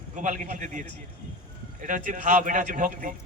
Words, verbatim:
গোপালকে খেতে দিয়েছি। এটা হচ্ছে ভাব, এটা হচ্ছে ভক্তি।